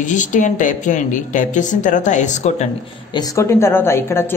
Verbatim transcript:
Register అని type చేయండి. Type చేసిన తర్వాత ఎస్ కొట్టండి. ఎస్ కొట్టిన తర్వాత ఇక్కడ